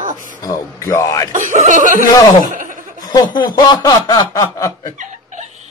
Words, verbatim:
off. Oh, God. No! Why?